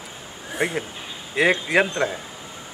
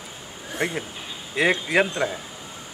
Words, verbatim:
देखिए एक यंत्र है